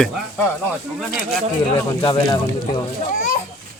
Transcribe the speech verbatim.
তিরিশ এখন যাবে না, এখন দিতে হবে।